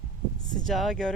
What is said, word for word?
Sıcağı gör.